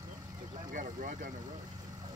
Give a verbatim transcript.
We got a rug on the rug.